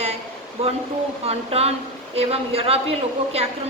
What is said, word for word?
बंटू, हंटन एवं यूरोपीय लोगों के आक्रमण